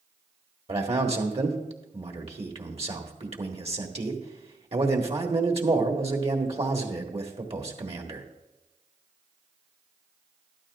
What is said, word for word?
"But I found something," muttered he to himself between his set teeth, and within five minutes more was again closeted with the post commander.